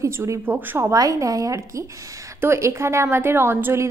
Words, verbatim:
খিচুড়ি ভোগ সবাই নেয় আর কি। তো এখানে আমাদের অঞ্জলি